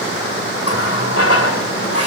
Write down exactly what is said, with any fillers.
(no speech)